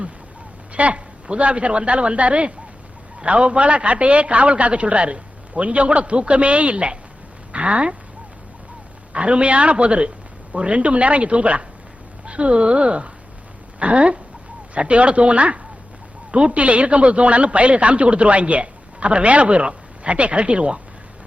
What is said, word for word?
புது ஆபீசர் வந்தாலும் வந்தாரு, ரவபாலா காட்டையே காவல் காக்க சொல்றாரு. கொஞ்சம் கூட தூக்கமே இல்ல. அருமையான பொதுரு. ஒரு ரெண்டு மணி நேரம் இங்க தூங்கலாம். சட்டையோட தூங்குனா டூட்டில இருக்கும்போது தூங்கினான்னு பயிலுக்கு காமிச்சு கொடுத்துருவாங்க. அப்புறம் வேலை போயிடும். சட்டையை கழட்டிடுவோம்.